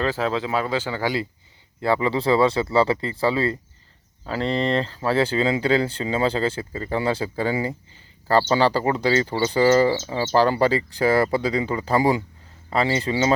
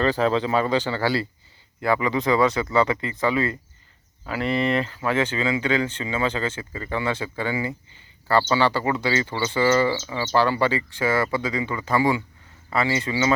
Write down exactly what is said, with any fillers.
सगळे साहेबाच्या मार्गदर्शनाखाली हे आपलं दुसऱ्या वर्षातलं आता पीक चालू आहे. आणि माझी अशी विनंती राहील शून्य मशागत शेतकरी करणार शेतकऱ्यांनी का आपण आता कुठंतरी थोडंसं पारंपरिक श पद्धतीने थोडं थांबून आणि शून्य